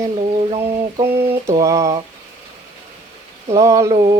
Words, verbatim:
lù long công tùa lo lù